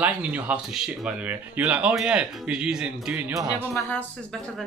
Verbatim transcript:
Lighting in your house is shit, by the way. You're like, oh yeah, you use it and do it in your house. Yeah, but my house is better than